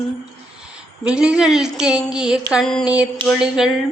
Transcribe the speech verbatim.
விழிகள் தேங்கிய கண்ணீர் துளிகள்